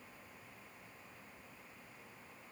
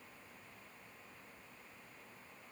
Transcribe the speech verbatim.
(no speech)